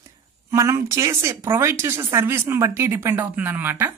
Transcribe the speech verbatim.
మనం చేసే ప్రొవైడ్ చేసే సర్వీస్ని బట్టి డిపెండ్ అవుతుంది అనమాట.